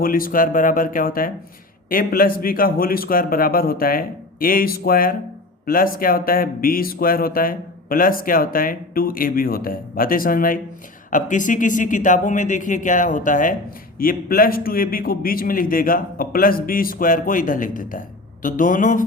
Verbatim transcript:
Whole square बराबर क्या होता है, ए प्लस बी का होल स्क्वायर बराबर होता है ए स्क्वायर प्लस क्या होता है बी स्क्वायर होता है प्लस क्या होता है टू ए बी होता है। बातें समझ में आई। अब किसी किसी किताबों में देखिए क्या होता है, ये प्लस टू ए बी को बीच में लिख देगा और प्लस बी स्क्वायर को इधर लिख देता है, तो दोनों